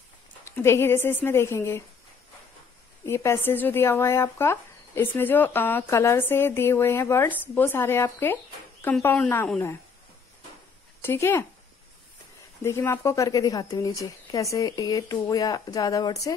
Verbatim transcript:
देखिए जैसे इसमें देखेंगे ये पैसेज जो दिया हुआ है आपका, इसमें जो आ, कलर से दिए हुए हैं वर्ड्स वो सारे आपके कंपाउंड नाउन है। ठीक है, देखिए मैं आपको करके दिखाती हूँ नीचे कैसे ये टू या ज्यादा वर्ड से